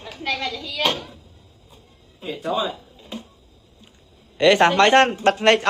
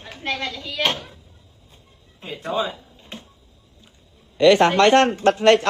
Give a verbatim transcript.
này mà hiên. Ê, sao mấy thân bật này